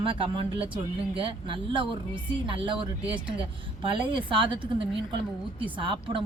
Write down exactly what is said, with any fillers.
நம்ம கமெண்டில் சொல்லுங்கள். நல்ல ஒரு ருசி, நல்ல ஒரு டேஸ்ட்டுங்க. பழைய சாதத்துக்கு இந்த மீன் குழம்பு ஊற்றி சாப்பிட